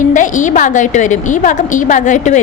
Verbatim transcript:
ന്റെ ഈ ഭാഗമായിട്ട് വരും, ഈ ഭാഗം ഈ ഭാഗമായിട്ട് വരും.